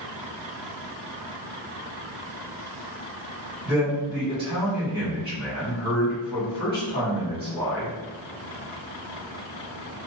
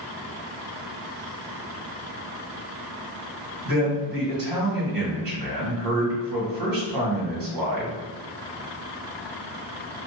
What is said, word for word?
Then the Italian image man heard for the first time in his life